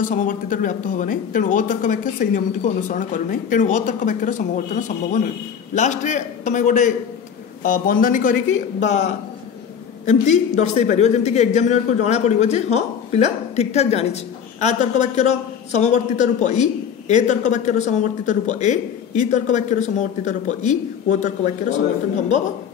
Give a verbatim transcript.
समवर्तित व्याप्त हम ना तेणु अतर्क वाक्य से नियम टी अनुसरण करूना तेणु अतर्क वाक्यर समवर्तन संभव नुहे। लास्ट रे तुम गोटे बंधनी करिकी बा एमती दर्शाई पार जमीक एग्जामिनर को जना पड़ो जे हाँ पिला ठीक ठाक जानी आ तर्क वाक्यर समवर्तित रूप इ ए तर्क वाक्यर समवर्तित रूप ए इ तर्क वाक्यर समवर्तित रूप इ ओ तर्क वाक्यर समवर्तन संभव